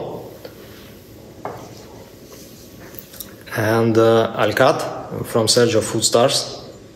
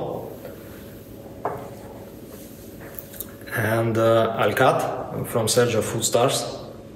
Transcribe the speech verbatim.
And uh, Al Kat from Sergio Food Stars.